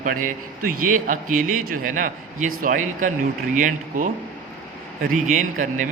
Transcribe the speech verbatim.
पढ़े, तो ये अकेले जो है ना ये सॉइल का न्यूट्रिएंट को रीगेन करने में